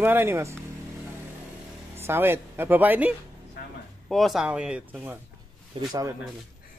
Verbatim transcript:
Gimana ini, Mas? Sawit. Nah, Bapak ini? Sama. Oh, sawit semua. Jadi sawit ini.